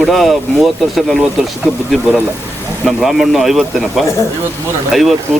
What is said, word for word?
ಕೂಡ ಮೂವತ್ತು ವರ್ಷ ನಲ್ವತ್ತು ವರ್ಷಕ್ಕೆ ಬುದ್ಧಿ ಬರಲ್ಲ. ನಮ್ಮ ರಾಮಣ್ಣ ಐವತ್ತೇನಪ್ಪ ಐವತ್ಮೂರು